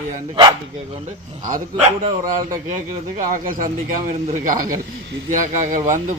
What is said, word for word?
கேட்டு கேட்கொண்டு அதுக்கு கூட ஒரு ஆள்கிட்ட கேட்கறதுக்கு ஆக்கள் சந்திக்காமல் இருந்திருக்காங்க. வித்யாக்காக்கள் வந்து